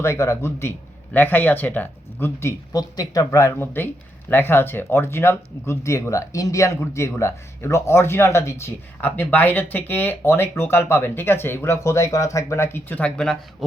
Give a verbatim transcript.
খোদাই করা গুদ্দি, লেখাই আছে এটা গুদ্দি, প্রত্যেকটা ব্রায়ের মধ্যেই লেখা আছে অরিজিনাল গুদ্দি, এগুলা ইন্ডিয়ান গুদ্দি, এগুলা এগুলো অরিজিনালটা দিচ্ছি। আপনি বাইরের থেকে অনেক লোকাল পাবেন, ঠিক আছে, এগুলো খোদাই করা থাকবে না, কিচ্ছু থাকবে না।